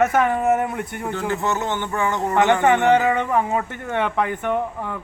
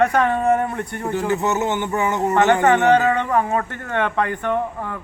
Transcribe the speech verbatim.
പല സ്ഥാനക്കാരെ വിളിച്ച് ചോദിച്ചു. പല സ്ഥാനക്കാരോടും അങ്ങോട്ട് പൈസ